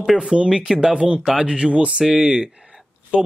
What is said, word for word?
um perfume que dá vontade de você